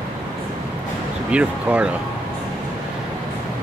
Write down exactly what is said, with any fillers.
It's a beautiful car though.